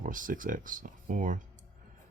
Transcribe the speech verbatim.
or six x to the fourth